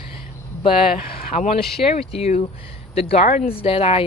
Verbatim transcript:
but I want to share with you the gardens that I